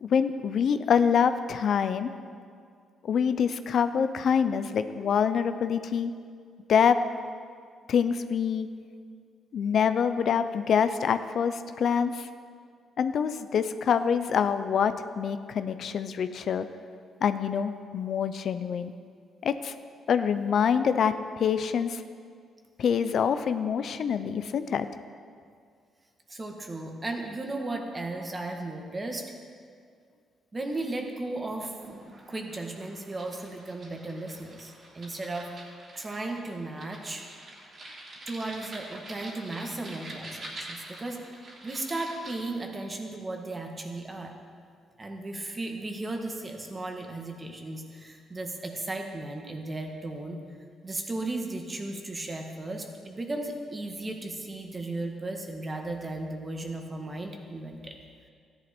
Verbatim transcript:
When we allow time, we discover kindness like vulnerability, depth, things we never would have guessed at first glance. And those discoveries are what make connections richer and, you know, more genuine. It's a reminder that patience pays off emotionally, isn't it? So true. And you know what else I have noticed? When we let go of quick judgments, we also become better listeners. Instead of trying to match to our trying to match someone to our emotions, because we start paying attention to what they actually are, and we feel, we hear the s- small hesitations, this excitement in their tone, the stories they choose to share first. It becomes easier to see the real person rather than the version of our mind invented.